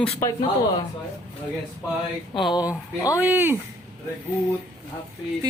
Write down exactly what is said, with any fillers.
Yung spike na to ah. Again, spike. Oo. Ay! Regut, happy.